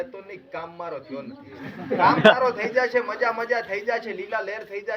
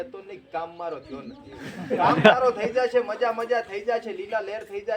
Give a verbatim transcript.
તો નહીં, કામ મારો થયો નથી. કામ મારો થઈ જશે, મજા મજા થઈ જશે, લીલા લહેર થઈ જશે.